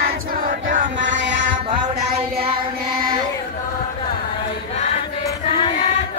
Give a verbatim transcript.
छोट माया भौडाइ ल्याउने